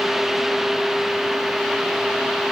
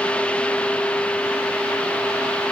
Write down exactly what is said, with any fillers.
(no speech)